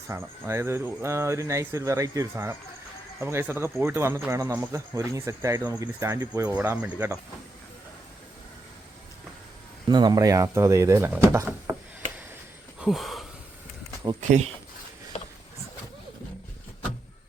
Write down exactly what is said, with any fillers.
സാധനം, അതായത് ഒരു ഒരു നൈസ് ഒരു വെറൈറ്റി ഒരു സാധനം. അപ്പം ഗൈസ് അതൊക്കെ പോയിട്ട് വന്നിട്ട് വേണം നമുക്ക് ഒരുങ്ങി സെറ്റായിട്ട് നമുക്ക് ഇനി സ്റ്റാൻഡിൽ പോയി ഓടാൻ വേണ്ടി കേട്ടോ. ഇന്ന് നമ്മുടെ യാത്ര ചെയ്തതിലാണ് കേട്ടോ. ഓക്കെ